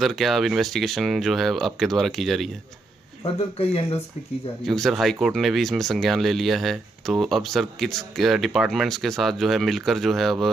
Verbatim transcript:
Sir क्या अब investigation जो है आपके द्वारा की जा रही है? फर्दर कई एंगल्स पे की जा रही है, क्योंकि सर हाई कोर्ट ने भी इसमें संज्ञान ले लिया है, तो अब सर किस डिपार्टमेंट्स के साथ जो है मिलकर जो है अब